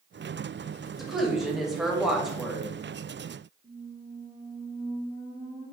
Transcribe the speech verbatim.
Seclusion is her watchword.